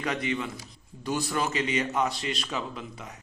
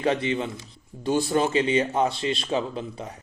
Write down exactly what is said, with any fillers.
का जीवन दूसरों के लिए आशीष का बनता है।